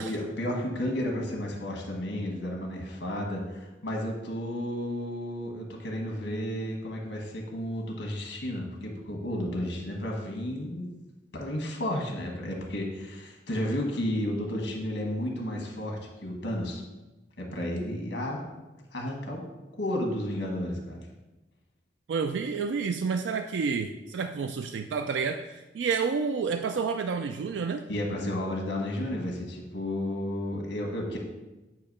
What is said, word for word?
Pior que o Kang era pra ser mais forte também, eles deram uma nerfada, mas eu tô. Eu tô querendo ver como é que vai ser com o Doutor Destino, porque, porque o Doutor Destino é pra vir. Pra vir forte, né? É porque. Tu já viu que o Doutor Destino ele é muito mais forte que o Thanos? É pra ele a- arrancar o couro dos Vingadores, cara. Pô, eu vi, eu vi isso, mas será que. Será que vão sustentar, tá ligado? E é o. É pra ser o Robert Downey júnior, né? E é pra ser o Robert Downey júnior, vai ser tipo. Eu, eu, que-